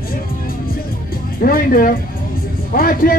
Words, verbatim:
Joined him. All right, Jay.